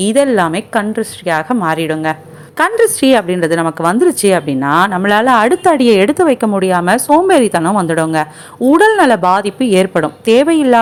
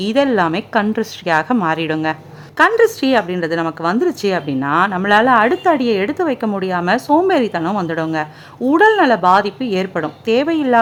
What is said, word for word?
இதெல்லாமே கண் திருஷ்டியாக மாறிடுங்க. கண் திருஷ்டி அப்படின்றது நமக்கு வந்துருச்சு அப்படின்னா நம்மளால் அடுத்த அடியை எடுத்து வைக்க முடியாமல் சோம்பேறித்தனம் வந்துடுங்க. உடல் நல பாதிப்பு ஏற்படும். தேவையில்லாத